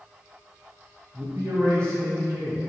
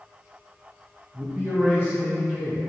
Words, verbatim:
would be a race indicator.